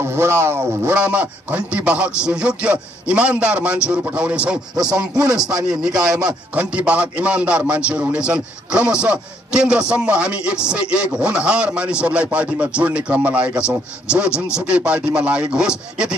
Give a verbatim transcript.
वडा वडामा घण्टी वाहक सुयोग्य इमानदार मान्छेहरू पठाउनेछौँ र सम्पूर्ण स्थानीय निकायमा घण्टी वाहक इमानदार मान्छेहरू हुनेछन्। क्रमशः केन्द्रसम्म हामी एक सय एक होनहार मानिसहरूलाई पार्टीमा जोड्ने क्रममा लागेका छौँ। जो जुनसुकै पार्टीमा लागेको होस्, यदि